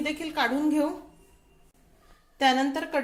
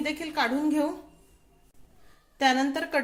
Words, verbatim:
देखील काढून घेऊ. त्यानंतर